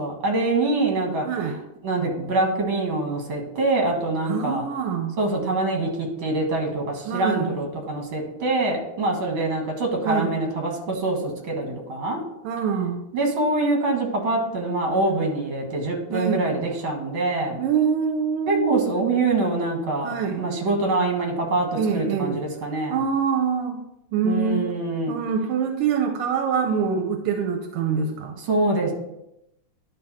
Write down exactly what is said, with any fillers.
あれになんか、はい、なんでブラックビーンを乗せて、あとなんかそうそう玉ねぎ切って入れたりとか、シラントロとか乗せて、まあそれでなんかちょっと辛めのタバスコソースをつけたりとか、うん、でそういう感じでパパッと、まあ、オーブンに入れてじゅっぷんぐらいでできちゃうので、うん、結構そういうのをなんか、はい、まあ仕事の合間にパパッと作るって感じですかね。うん、うん、トルティーヤの皮はもう売ってるのを使うんですか？そうです。